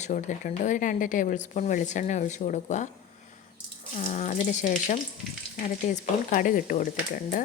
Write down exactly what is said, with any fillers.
ഒഴിച്ച് കൊടുത്തിട്ടുണ്ട്. ഒരു രണ്ട് ടേബിൾ സ്പൂൺ വെളിച്ചെണ്ണ ഒഴിച്ച് കൊടുക്കുക. അതിനുശേഷം അര ടീസ്പൂൺ കടുക് ഇട്ട് കൊടുത്തിട്ടുണ്ട്.